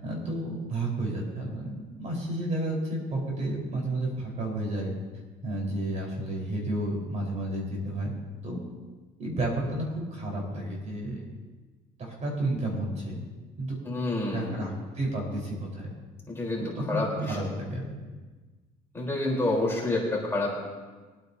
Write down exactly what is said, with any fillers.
আ তো ভাগ হয়ে যাচ্ছে আপনার। মাস শেষে দেখা যাচ্ছে পকেটে মাঝে, মাঝে ফাঁকা হয়ে যায়। অ্যা যে আসলে হেঁটেও মাঝে, মাঝে যেতে হয়। তো এই ব্যাপারটা না খুব খারাপ লাগে যে টাকা তো ইনকাম হচ্ছে। কিন্তু টাকা হুম, রাখতেই পারতেছি কোথায়? এটা কিন্তু তখন খারাপ খুব খারাপ বিষয়। লাগে আরকি। এটা কিন্তু অবশ্যই একটা খারাপ